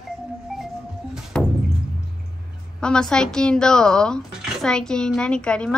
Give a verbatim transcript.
ママ最近どう？最近何かありま